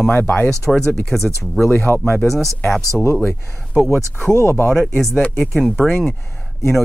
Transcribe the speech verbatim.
Am I biased towards it because it's really helped my business? Absolutely. But what's cool about it is that it can bring, you know,